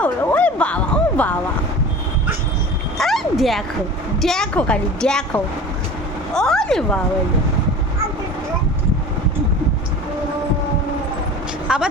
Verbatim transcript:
ওরে বাবা, ও বাবা, দেখো দেখো খালি দেখো, ওরে বাবা। আবার